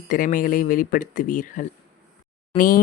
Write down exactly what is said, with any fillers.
திறமைகளை வெளிப்படுத்துவீர்கள். நீ